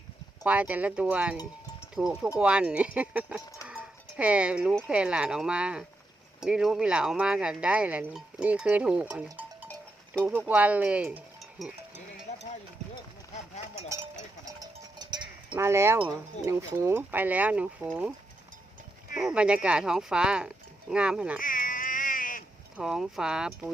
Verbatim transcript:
ควายแต่ละตัวถูกทุกวันนี่แพร่ลูกแพร่หลานออกมามีลูกมีหลานออกมาก็ได้แหละนี่นี่คือถูกถูกทุกวันเลยมาแล้วหนึ่งฝูงไปแล้วหนึ่งฝูงบรรยากาศท้องฟ้างามขนาดท้องฟ้าปู